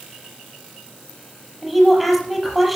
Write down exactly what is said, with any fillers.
And he will ask me questions.